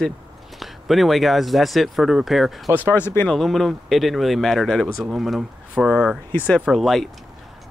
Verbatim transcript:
it. But anyway, guys, that's it for the repair. Oh, as far as it being aluminum, it didn't really matter that it was aluminum. For he said for light